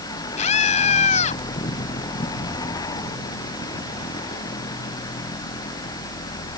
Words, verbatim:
(no speech)